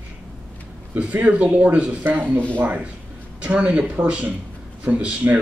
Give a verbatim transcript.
The fear of the Lord is a fountain of life, turning a person from the snare